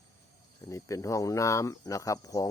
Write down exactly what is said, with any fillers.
อันนี้เป็นห้องน้ำนะครับของ